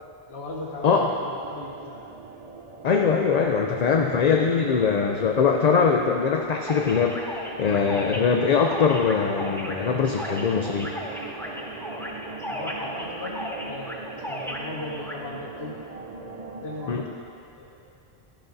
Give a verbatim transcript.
اه ايوه ايوه ايوه انت فاهم، فهي دي ال- ترى ترى بما انك فتحت سيره الراب، آه الراب ايه اكتر آه رابرز بتحبهم مصريين؟ بصراحة يعني آه، أول برضه طبعا بابلو، تاني واحد مم.